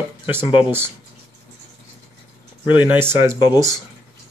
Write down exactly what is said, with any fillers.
There's some bubbles. Really nice sized bubbles.